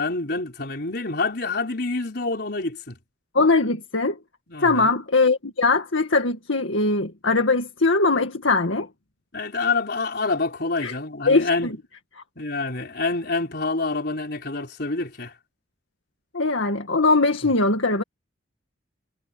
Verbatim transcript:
Ben, ben de tam emin değilim. Hadi hadi bir yüzde on ona gitsin. Ona gitsin. Hı hı. Tamam. E, fiyat ve tabii ki e, araba istiyorum ama iki tane. Evet, araba araba kolay canım. Hani en yani en en pahalı araba ne ne kadar tutabilir ki? E yani on on beş milyonluk araba